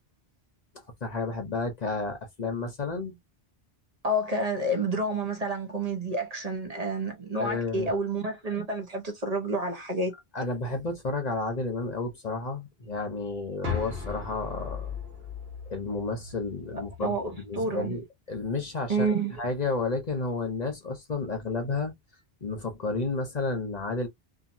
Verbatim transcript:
اكتر حاجه بحبها كافلام مثلا. اه، كدراما مثلا، كوميدي، اكشن، آه، نوعك ايه؟ أه او الممثل مثلا اللي بتحب تتفرج له على حاجات؟ انا بحب اتفرج على عادل امام قوي بصراحه، يعني هو الصراحه الممثل المفضل هو بالنسبه أسطورة. لي. مش عشان امم. حاجه، ولكن هو الناس اصلا اغلبها مفكرين مثلا عادل